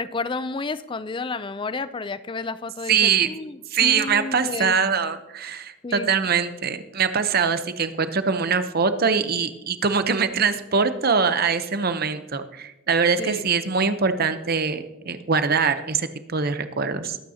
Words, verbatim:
Recuerdo muy escondido en la memoria, pero ya que ves la foto dices: Sí, "Sí sí, me ha inventes". pasado, Sí. totalmente. Me ha pasado, así que encuentro como una foto y y y como que me transporto a ese momento. La verdad es que Sí. sí, es muy importante, eh, guardar ese tipo de recuerdos.